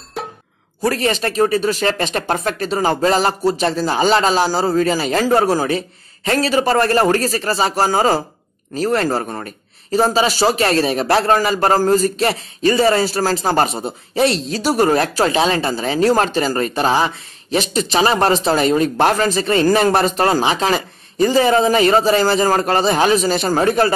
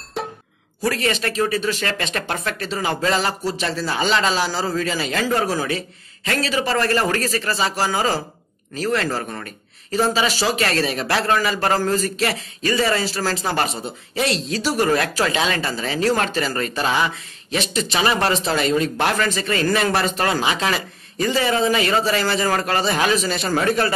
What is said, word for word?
ಹುಡುಗಿ ಎಷ್ಟೇ ಕ್ಯೂಟ್ ಇದ್ರು, ಶೇಪ್ ಎಷ್ಟೇ ಪರ್ಫೆಕ್ಟ್ ಇದ್ರು ನಾವು ಬೀಳಲ್ಲ, ಕೂತ್ ಜಾಗದಿಂದ ಅಲ್ಲಾಡಲ್ಲ ಅನ್ನೋರು ವಿಡಿಯೋನ ಎಂಡ್ ವರ್ಗು ನೋಡಿ. ಹೆಂಗಿದ್ರು ಪರವಾಗಿಲ್ಲ, ಹುಡುಗಿ ಸಿಕ್ಕರೆ ಸಾಕು ಅನ್ನೋರು ನೀವು ಎಂಡ್ ವರ್ಗು ನೋಡಿ. ಇದೊಂಥರ ಶೋಕಿ ಆಗಿದೆ. ಈಗ ಬ್ಯಾಕ್ ಗ್ರೌಂಡ್ ನಲ್ಲಿ ಬರೋ ಮ್ಯೂಸಿಕ್ಗೆ ಇಲ್ದೇ ಇರೋ ಇನ್ಸ್ಟ್ರೂಮೆಂಟ್ಸ್ ನ ಬಾರಿಸೋದು. ಏ ಇದು ಗುರು ಆಕ್ಚುಯಲ್ ಟ್ಯಾಲೆಂಟ್ ಅಂದ್ರೆ ನೀವು ಮಾಡ್ತೀರೇನ್ರು ಈ ತರ? ಎಷ್ಟು ಚೆನ್ನಾಗಿ ಬಾರಿಸ್ತಾಳೆ ಇವಳಿಗೆ. ಬಾಯ್ ಫ್ರೆಂಡ್ ಸಿಕ್ಕರೆ ಇನ್ನಂಗ್ ಬಾರಿಸ್ತಾಳೋ ನಾಕಾಣೆ. ಇಲ್ದೇ ಇರೋದನ್ನ ಇರೋ ತರ ಇಮ್ಯಾಜಿನ್ ಮಾಡ್ಕೊಳ್ಳೋದು, ಹ್ಯಾಲುಸಿನೇಷನ್, ಮೆಡಿಕಲ್